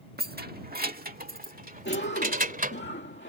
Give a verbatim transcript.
(no speech)